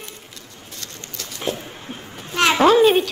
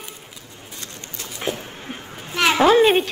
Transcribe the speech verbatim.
On ve